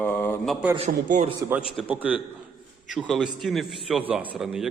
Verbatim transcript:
На першому поверсі, бачите, поки чухали стіни, все засране.